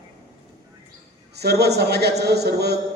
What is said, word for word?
सर्व समाजाचं सर्व